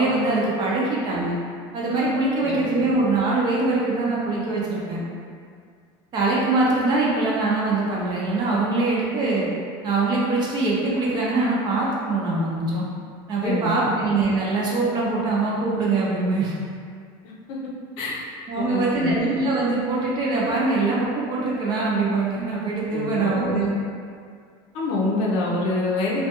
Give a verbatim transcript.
வந்து அதுக்கு பழக்கிட்டாங்க. அது மாரி குளிக்க வைக்கிறதுக்குமே ஒரு நாலு வயது வரைக்கும் தான் நான் குளிக்க வச்சிருப்பேன். தலைக்கு மாத்திரம் தான் இப்பலாம் நானா வந்து பண்றேன். இல்லன்னா அவங்களே எடுத்து நான் அவங்களே குளிச்சுட்டு எப்படி குளிக்கிறாங்கன்னு ஆனா பார்த்துக்கணும் நாம கொஞ்சம். நான் போய் கண்டிப்பா. பார்ப்பேன். நீங்க நல்லா சோப்லாம் போட்டு அம்மா கூப்பிடுங்க அப்படிம்பேன். அவங்க சரி, வந்து சரி. நல்லா வந்து போட்டுட்டு நான் பாருங்க எல்லா பக்கமும் போட்டுருக்கனா அப்படிம்பாங்க. நான் போயிட்டு திரும்ப நான் வந்து ஆமா உண்மைதான். ஒரு வயதுக்கு